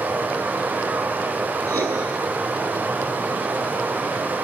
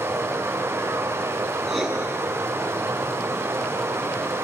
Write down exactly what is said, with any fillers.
(no speech)